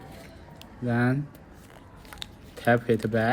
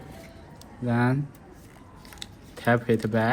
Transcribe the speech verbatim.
Then tap it back.